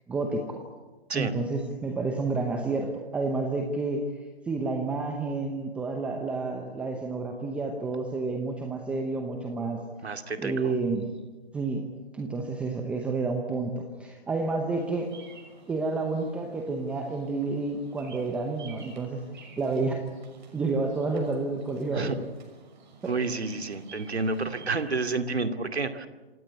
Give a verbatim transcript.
gótico. Sí, Entonces me parece un gran acierto. Además de que, sí, la imagen, toda la, la, la escenografía, todo se ve mucho más serio, mucho más, más tétrico. eh, sí, entonces eso, eso le da un punto. Además de que era la única que tenía en D V D cuando era niño, entonces la veía. Llegaba todas las tardes del colegio a verla. Uy, sí, sí, sí, te entiendo perfectamente ese sentimiento, porque